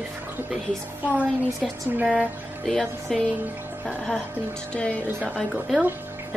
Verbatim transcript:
difficult, but he's fine, he's getting there. The other thing that happened today was that I got ill.